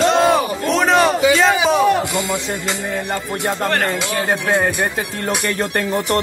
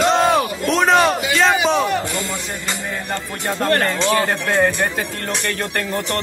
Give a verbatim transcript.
dos, uno, tiempo. Como se viene la follada, me quieres ver de este estilo que yo tengo todo.